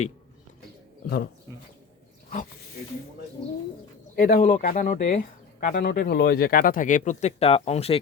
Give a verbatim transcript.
ধরো, এটা হলো কাটা নোটে, কাটা নোটের হলো যে কাটা থাকে প্রত্যেকটা অংশে